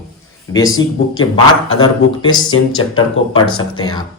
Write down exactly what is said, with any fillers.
Basic book के बाद other book पे सेम चैप्टर को पढ़ सकते हैं आप।